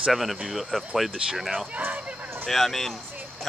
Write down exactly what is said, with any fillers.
Seven of you have played this year now. Yeah, I mean,